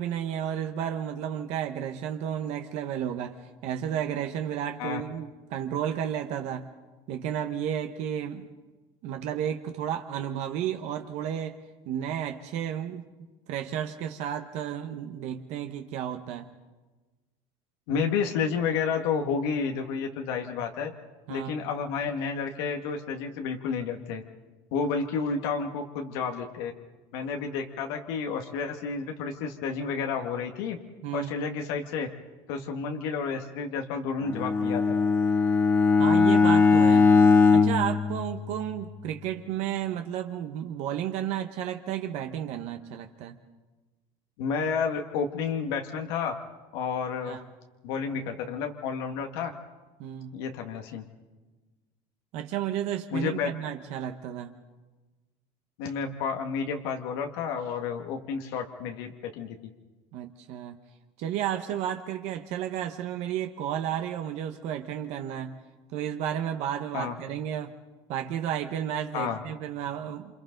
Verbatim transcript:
भी नहीं है, और इस बार मतलब उनका एग्रेशन तो नेक्स्ट लेवल होगा। ऐसे तो एग्रेशन विराट कोहली कंट्रोल कर लेता था, लेकिन अब ये है कि मतलब एक थोड़ा अनुभवी और थोड़े नए अच्छे फ्रेशर्स के साथ देखते हैं कि क्या होता है। मे बी स्लेजिंग वगैरह तो होगी, देखो ये तो जाहिर सी बात है। लेकिन हाँ। अब हमारे नए लड़के हैं जो स्लेजिंग से बिल्कुल नहीं डरते, वो बल्कि उल्टा उनको खुद जवाब देते हैं। मैंने भी देखा था कि ऑस्ट्रेलिया सीरीज में थोड़ी सी स्लेजिंग वगैरह हो रही थी हम्म। ऑस्ट्रेलिया की साइड से, तो सुमन गिल और यशस्वी जायसवाल दोनों ने जवाब दिया था। हाँ, ये बात तो है। अच्छा, आपको क्रिकेट में मतलब बॉलिंग करना अच्छा लगता है कि बैटिंग करना अच्छा लगता है? मैं यार ओपनिंग बैट्समैन था और अच्छा। बॉलिंग भी करता था, मतलब ऑलराउंडर था। हम्म। ये था मेरा सीन। अच्छा, मुझे तो मुझे स्पिनिंग बैट करना अच्छा लगता था। नहीं, मैं फा, मीडियम फास्ट बॉलर था और ओपनिंग स्लॉट मेरी बैटिंग की थी। अच्छा, चलिए, आपसे बात करके अच्छा लगा। असल में मेरी एक कॉल आ रही है और मुझे उसको अटेंड करना है, तो इस बारे में बाद में बात हाँ करेंगे। बाकी तो आईपीएल मैच देखते हाँ। हैं, फिर मैं